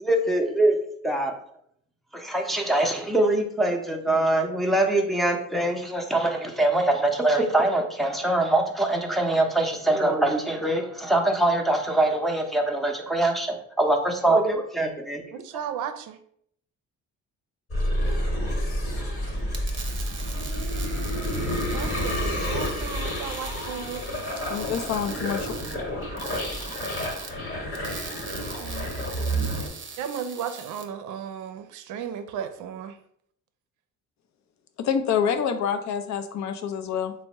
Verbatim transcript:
Lift it, lift, stop. The replays are gone. We love you, Beyonce. With someone in your family that medullary thyroid cancer or multiple endocrine neoplasia syndrome type two. Stop and call your doctor right away if you have an allergic reaction. A lump or swelling. Okay, what's happening? What y'all watching? This song commercial. Y'all must be watching on a um streaming platform. I think the regular broadcast has commercials as well.